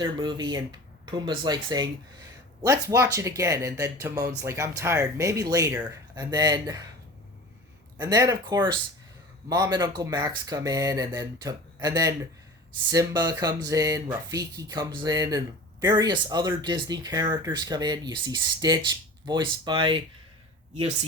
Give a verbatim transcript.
their movie, and Pumbaa's like saying, let's watch it again, and then Timon's like, I'm tired, maybe later. And then, and then of course, Mom and Uncle Max come in, and then, to, and then Simba comes in, Rafiki comes in, and various other Disney characters come in. You see Stitch, voiced by, you see